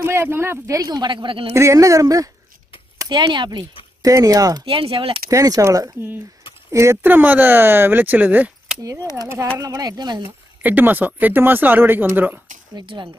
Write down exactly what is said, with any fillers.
இது என்ன கரும்பு? தேனி ஆப்பிளி. தேனியா? தேனி செவலை. தேனி செவலை. இது எத்தனை மாத விளைச்சல் இது? இது நல்ல சாதாரண போனா எட்டு மாசம் தான். எட்டு மாசம் எட்டு மாசத்துல அறுவடைக்கு வந்துடும். வெட்டுவாங்க.